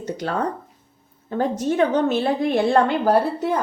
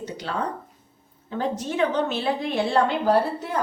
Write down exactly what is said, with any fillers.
எடுத்துக்கலாம். நம்ம ஜீரகம் மிளகு எல்லாமே வறுத்து